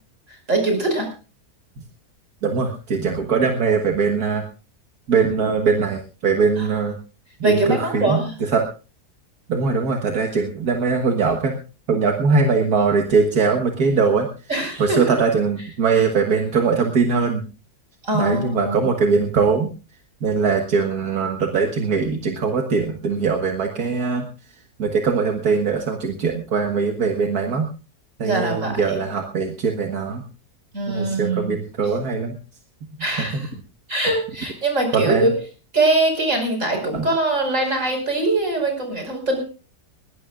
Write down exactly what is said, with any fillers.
Tại Dũng thích hả? Đúng rồi, chị chẳng cũng có đam mê về bên à, bên à, bên này, về bên à, Về bên kiểu máy cực móc phiến rồi. thì thật. Đúng rồi, đúng rồi, thật ra trường đam mê hồi nhỏ các hồi nhỏ cũng hay mày mò để chế chéo mấy cái đồ ấy. Hồi xưa thật ra trường mê về bên công nghệ thông tin hơn. Đấy, Ờ. nhưng mà có một cái biến cố nên là trường đợt đấy trường nghỉ, trường không có tìm tìm hiểu về mấy cái à, mấy cái công nghệ thông tin nữa, xong trường chuyển qua mấy về bên máy móc. Ra là Nên giờ vậy. là học về chuyên về nó. Ngày xưa có Ừm. biến cố hay lắm. Nhưng mà Còn kiểu em, cái cái ngành hiện tại cũng có lai lai tí bên công nghệ thông tin.